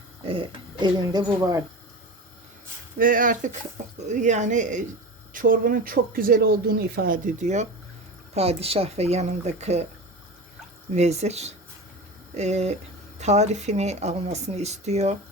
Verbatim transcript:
e, elinde bu var. Ve artık yani çorbanın çok güzel olduğunu ifade ediyor padişah ve yanındaki vezir. E, tarifini almasını istiyor.